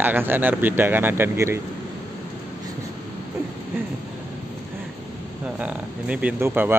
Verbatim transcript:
Arah N R beda kanan dan kiri. Nah, ini pintu bawah.